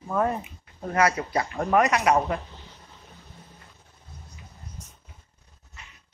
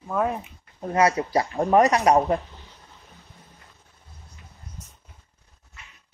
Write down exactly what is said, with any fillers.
mới hư hai chục chặt ở mới tháng đầu thôi.